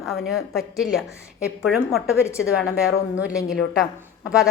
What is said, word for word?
അവന് പറ്റില്ല. എപ്പോഴും മുട്ട പൊരിച്ചത് വേണം, വേറെ ഒന്നും ഇല്ലെങ്കിലും കേട്ടോ. അപ്പോൾ